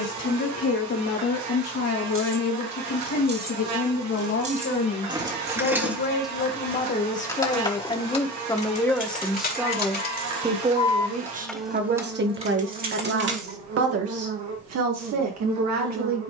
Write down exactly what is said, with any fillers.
With tender care, the mother and child were enabled to continue to the end of the long journey. Though the brave little mother was frail and weak from the wearisome struggle, before we reached a resting place at last, others fell sick and gradually